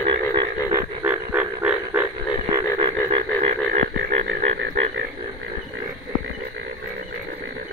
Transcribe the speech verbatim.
(no speech)